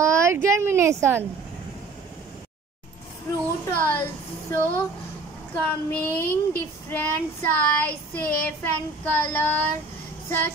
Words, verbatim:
or germination. Fruit also coming different size, shape and color. Such